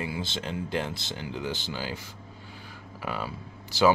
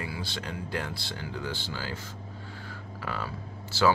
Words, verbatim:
and dents into this knife. Um, so I'm